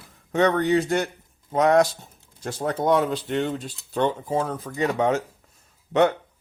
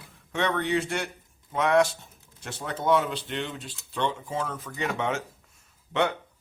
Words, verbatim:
whoever used it last, just like a lot of us do, we just throw it in the corner and forget about it. But